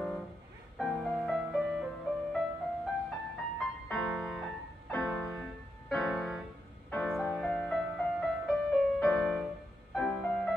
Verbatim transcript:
(no speech)